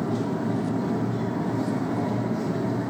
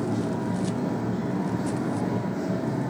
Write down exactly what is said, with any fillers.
(no speech)